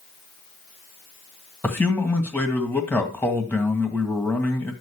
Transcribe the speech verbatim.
A few moments later, the lookout called down that we were running